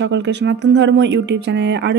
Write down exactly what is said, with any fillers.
সকলকে সনাতন ধর্ম ইউটিউব চ্যানেলে আরো